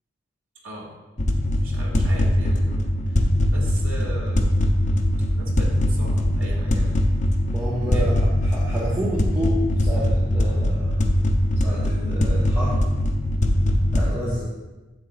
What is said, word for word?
آه، مش عارف مش عارف يعني بس الناس بقت بتصعّب أي حاجة. ما هم ح حدفوه بالطوب ساعة ال ساعة ال الحرب بتاعة غزة.